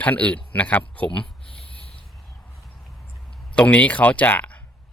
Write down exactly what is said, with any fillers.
ท่านอื่นนะครับผมตรงนี้เขาจะ